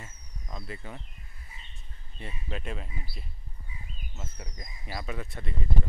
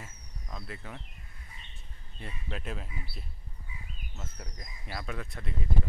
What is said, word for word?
आप देख रहे हैं ये बैठे हुए हैं नीचे मस्त करके, यहाँ पर तो अच्छा दिखाई देगा।